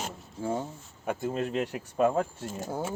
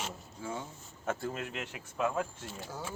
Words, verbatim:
No. A ty umiesz, Wiesiek, spawać, czy nie?